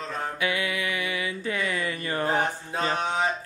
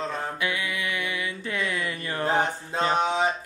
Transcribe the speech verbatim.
And Daniel. That's not